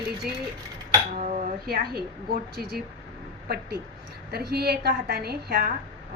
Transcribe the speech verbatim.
जी ही आहे गोटची जी पट्टी, तर ही एका हाताने ह्या